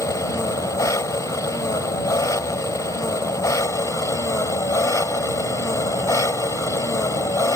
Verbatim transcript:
(no speech)